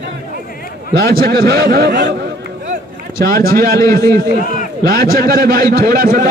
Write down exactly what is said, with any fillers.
लाल चक्कर चार छियालीस लाल चक्कर है भाई, थोड़ा सा